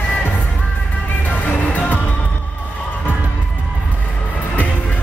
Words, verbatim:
(no speech)